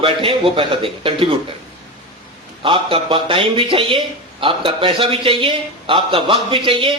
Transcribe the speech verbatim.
बैठे वो पैसा देंगे, कंट्रीब्यूट करें। आपका टाइम भी चाहिए, आपका पैसा भी चाहिए, आपका वक्त भी चाहिए।